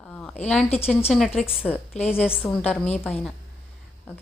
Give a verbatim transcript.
ఇలాంటి చిన్న చిన్న ట్రిక్స్ ప్లే చేస్తూ ఉంటారు మీ పైన. ఓకే,